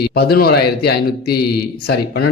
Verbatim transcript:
பதினோராயிரத்தி ஐநூற்றி சாரி பன்னெண்டு